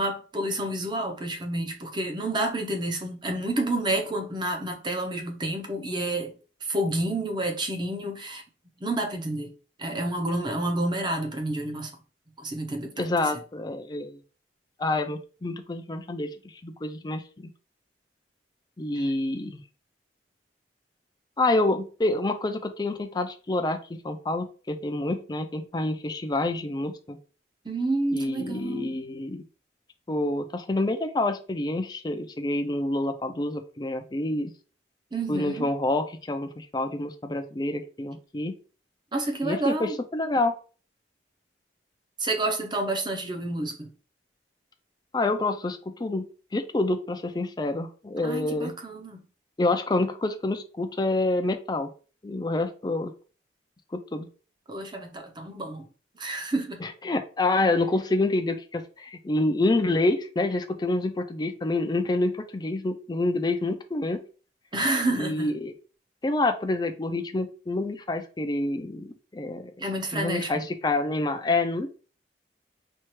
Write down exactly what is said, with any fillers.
uma poluição visual, praticamente, porque não dá pra entender, são, é muito boneco na, na tela ao mesmo tempo, e é foguinho, é tirinho, não dá pra entender. É, é, um, aglom- é um aglomerado pra mim de animação. Não consigo entender o que tá acontecendo. Exato. É, é... Ah, é mu- muita coisa pra minha cabeça. Eu prefiro coisas mais simples. E. Ah, eu. te- Uma coisa que eu tenho tentado explorar aqui em São Paulo, porque tem muito, né? Tentar em festivais de música. Hum, que legal. E. Tipo, tá sendo bem legal a experiência. Eu cheguei no Lollapalooza a primeira vez. Fui no Uhum. João Rock, que é um festival de música brasileira que tem aqui. Nossa, que E assim, foi legal. super legal. Você gosta então bastante de ouvir música? Ah, eu gosto, eu escuto de tudo, pra ser sincero. Ai, que É, bacana. eu acho que a única coisa que eu não escuto é metal. E o resto eu escuto tudo. Poxa, mas tá tão bom. Ah, eu não consigo entender o que que as... Em em inglês, né? Já escutei uns em português também. Não entendo em português, em inglês muito menos. E, sei lá, por exemplo, o ritmo não me faz querer... É muito Não me frenético. faz ficar animado. É, não,